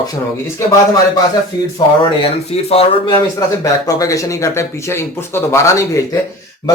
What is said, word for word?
Option होगी। इसके बाद हमारे पास है फीड फॉरवर्ड। यानी फीड फॉरवर्ड में हम इस तरह से बैक प्रोपेगेशन नहीं करते, पीछे इनपुट्स को दोबारा नहीं भेजते,